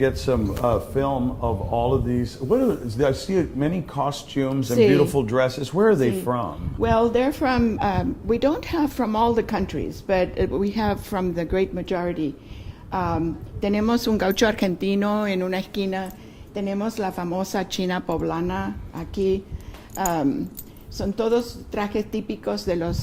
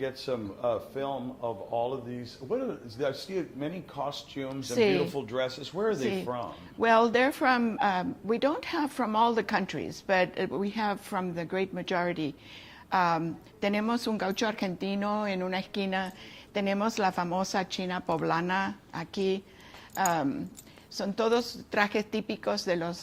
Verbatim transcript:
Get some uh, film of all of these. What are, I see many costumes and sí. beautiful dresses. Where are they sí. from? Well, they're from, um, we don't have from all the countries, but it, we have from the great majority. Um, tenemos un gaucho argentino en una esquina. Tenemos la famosa china poblana aquí. Um, son todos trajes típicos de los